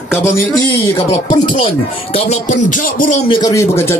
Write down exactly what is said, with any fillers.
kabangi i kabla pentron kabla penjak burong me kari bekerja